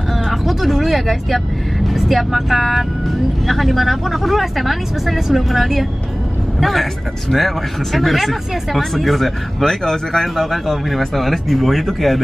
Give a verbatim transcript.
uh, aku tuh dulu ya guys, setiap setiap makan makan dimanapun aku dulu es teh manis pesannya sebelum kenal dia. Sebenarnya emang seger sih, emang enak sih es teh manis. Apalagi kalau kalian tahu kan kalau minum es teh manis di bawahnya tuh kayak ada